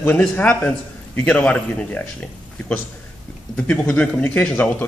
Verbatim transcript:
When this happens, you get a lot of unity, actually, because the people who are doing communications are all talking